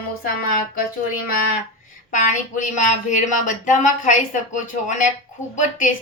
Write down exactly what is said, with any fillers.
સમોસામાં, કચોરીમાં, પાણીપુરીમાં, ભેળમાં બધામાં ખાઈ શકો છો અને ખૂબ જ ટેસ્ટી